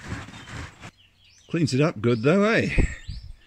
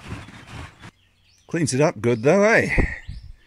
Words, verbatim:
Cleans it up good though, eh?